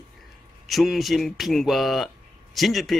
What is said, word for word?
중심핀과 진주핀